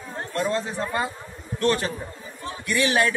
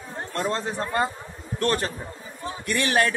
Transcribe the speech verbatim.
परवा से सफा दो चक्कर ग्रीन लाइट